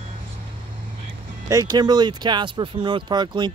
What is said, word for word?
Hey Kimberly, it's Casper from North Park Lincoln.